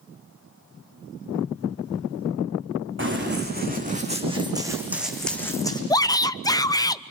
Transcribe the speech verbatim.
(no speech)